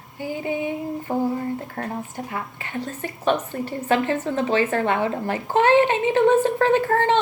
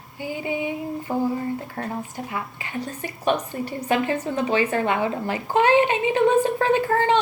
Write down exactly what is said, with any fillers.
Waiting for the kernels to pop. Gotta listen closely too. Sometimes when the boys are loud, I'm like, quiet, I need to listen for the kernel.